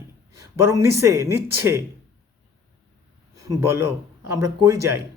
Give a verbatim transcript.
বরং নিছে নিচ্ছে। বলো আমরা কই যাই?